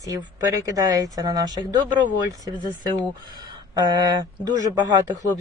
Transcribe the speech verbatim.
перекидається на наших добровольців зе се у. Дуже багато хлопців